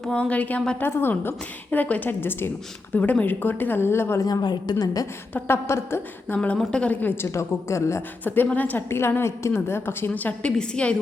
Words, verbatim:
പോകാൻ കഴിക്കാൻ പറ്റാത്തത് കൊണ്ടും ഇതൊക്കെ വെച്ച് അഡ്ജസ്റ്റ് ചെയ്യുന്നു. അപ്പോൾ ഇവിടെ മെഴുക്കുവരട്ടി നല്ലപോലെ ഞാൻ വഴറ്റുന്നുണ്ട്. തൊട്ടപ്പുറത്ത് നമ്മൾ മുട്ടക്കറിക്ക് വെച്ചു കേട്ടോ കുക്കറിൽ. സത്യം പറഞ്ഞാൽ ചട്ടിയിലാണ് വെക്കുന്നത്, പക്ഷേ ഇന്ന് ചട്ടി ബിസി ആയത്